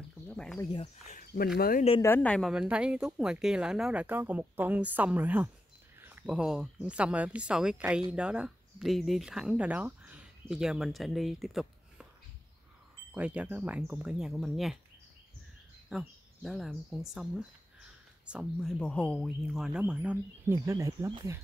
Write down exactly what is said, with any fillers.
Còn các bạn bây giờ mình mới đến đến đây mà mình thấy tuốt ngoài kia là nó đã có một con sông rồi không? Bờ hồ, sông ở phía sau cái cây đó đó, đi đi thẳng ra đó. Bây giờ mình sẽ đi tiếp tục quay cho các bạn cùng cả nhà của mình nha. Không, đó là một con sông đó, sông hay bờ hồ gì ngoài đó mà nó nhìn nó đẹp lắm kìa.